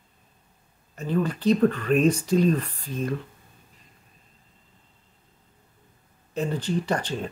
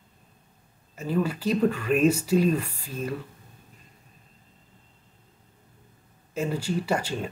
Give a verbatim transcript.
And you will keep it raised till you feel energy touching it.